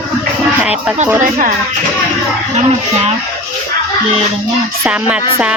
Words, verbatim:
ขายปลากดเลยค่ะน้ำมะขามเยอะเลยเนี่ยสามหมัดสาม